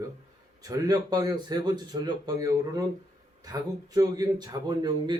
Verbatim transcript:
전략 방향, 세 번째 전략 방향으로는 다국적인 자본력 및